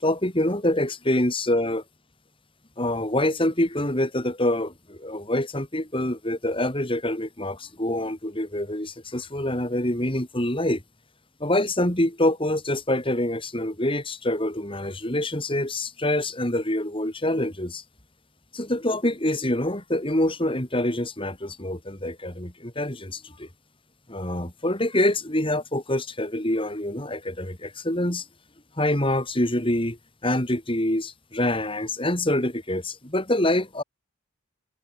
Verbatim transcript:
topic, you know, that explains uh, uh, why some people with the to- uh, why some people with the average academic marks go on to live a very successful and a very meaningful life, while some t- toppers, despite having excellent grades, struggle to manage relationships, stress, and the real world challenges. So the topic is, you know, the emotional intelligence matters more than the academic intelligence today. Uh, for decades, we have focused heavily on, you know, academic excellence, high marks usually, and degrees, ranks, and certificates. But the life